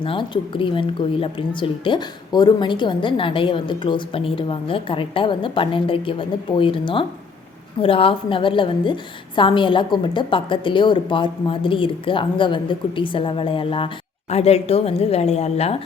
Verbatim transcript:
தான் சுக்ரீவன் கோயில் அப்படின்னு சொல்லிட்டு ஒரு மணிக்கு வந்து நடையை வந்து க்ளோஸ் பண்ணிடுவாங்க. கரெக்டாக வந்து பன்னெண்டரைக்கு வந்து போயிருந்தோம். ஒரு ஆஃப் அன் ஹவரில் வந்து சாமியெல்லாம் கும்பிட்டு பக்கத்துலேயே ஒரு பார்க் மாதிரி இருக்குது, அங்கே வந்து குட்டீஸ் எல்லாம் விளையாடலாம், அடல்ட்டும் வந்து விளையாடலாம்.